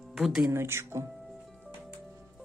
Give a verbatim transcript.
будиночку.